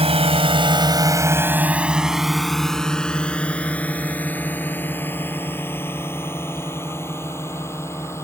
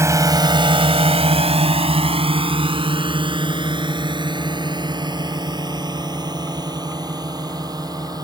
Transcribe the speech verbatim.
(no speech)